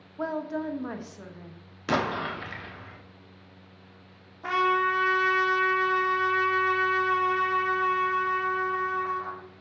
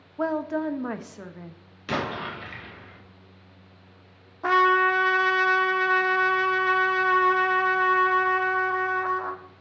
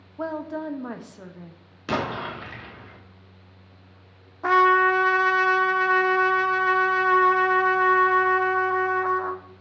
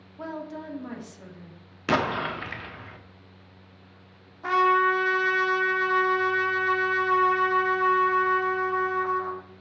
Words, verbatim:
Well done, my servant.